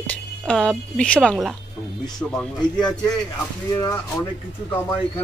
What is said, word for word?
বিশ্ব বাংলা বিশ্ব বাংলা এই যে আছে আপনারা অনেক কিছু তো আমার এখানে